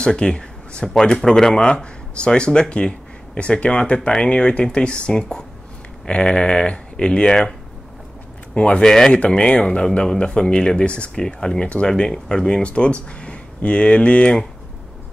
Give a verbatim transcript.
Isso aqui, você pode programar só isso daqui. Esse aqui é um ATtiny oitenta e cinco. É, ele é um A V R também, da, da, da família desses que alimentam os Arduinos todos. E ele